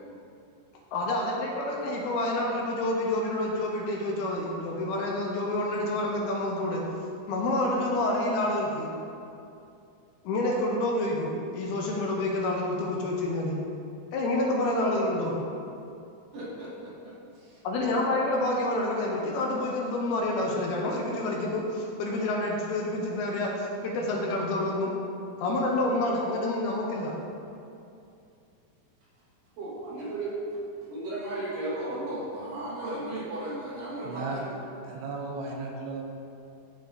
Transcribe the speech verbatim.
അതെ അതന്നെ പ്രശ്നം. ഇപ്പൊ വയനാട്ടിൽ ജോബി ജോബിനോട് ജോബി ഇട്ടേ ചോദിച്ചാൽ മതി. ജോബി പറയുന്നത് ജോബി വെള്ളടിച്ച് പറയുന്നത് തമ്മത്തോട് നമ്മൾ നാട്ടിലൊന്നും അറിയില്ല ആളുകൾക്ക് ഇങ്ങനെയൊക്കെ ഉണ്ടോ എന്ന് ചോദിക്കും. ഈ സോഷ്യൽ മീഡിയ ഉപയോഗിക്കുന്ന ആളുകൾക്ക് ചോദിച്ചു കഴിഞ്ഞാൽ ഏ ഇങ്ങനെയൊക്കെ പറയുന്ന ആളുകളുണ്ടോ? അതിന് ഞാൻ ഭയങ്കര ഭാഗ്യമാണ്. എനിക്ക് നാട്ടിൽ പോയി ഇതൊന്നും അറിയേണ്ട ആവശ്യമില്ല. ഞങ്ങൾ ഒരുമിച്ച് കളിക്കുന്നു, ഒരുമിച്ച് രണ്ടടിച്ചിട്ട് ഒരുമിച്ച് എന്താ പറയാ കിട്ടിയ സ്ഥലത്ത് കളിച്ചു. നമ്മളെല്ലാം ഒന്നാണ്. അങ്ങനെയൊന്നും നമുക്കില്ല.